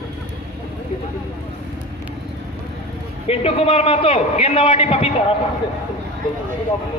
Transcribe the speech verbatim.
पिंटू कुमार महतो गेंदवाटी पपीता।